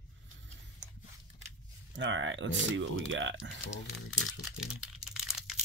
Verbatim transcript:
All right, let's see what we got.